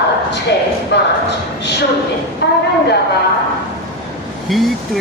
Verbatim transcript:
छह पाँच शून्य औरंगाबाद।